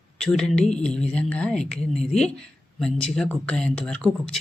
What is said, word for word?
చూడండి ఈ విధంగా ఎగ్ అనేది మంచిగా కుక్ అయ్యేంత వరకు కుక్